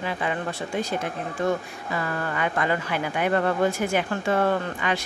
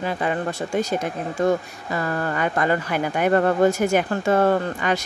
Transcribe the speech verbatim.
না কারণবশতই সেটা কিন্তু আর পালন হয় না। তাই বাবা বলছে যে এখন তো আর